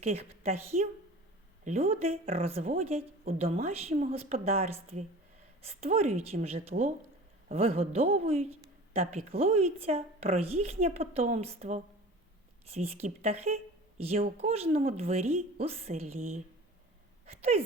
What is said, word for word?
Таких птахів люди розводять у домашньому господарстві, створюють їм житло, вигодовують та піклуються про їхнє потомство. Свійські птахи є у кожному дворі у селі. Хтось